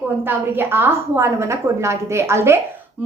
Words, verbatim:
ಅಂತ ಅವರಿಗೆ ಆಹ್ವಾನವನ್ನ ಕೊಡಲಾಗಿದೆ. ಅಲ್ಲದೆ